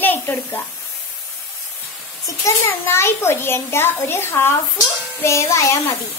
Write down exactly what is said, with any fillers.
ഇട്ട് കൊടുക്കുക. ചിക്കൻ നന്നായി പൊരിയണ്ട, ഒരു ഹാഫ് വേവായാൽ മതി.